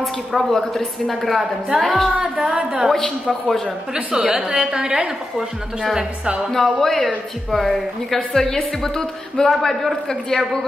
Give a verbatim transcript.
Пробовала, который с виноградом, да, знаешь? Да, да, да. Очень похоже. Плюс это, это реально похоже на то, да. что ты описала. Но алоэ, типа, мне кажется, если бы тут была бы обертка, где был бы